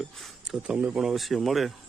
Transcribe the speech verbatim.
તો તમે પણ અવશ્ય મળે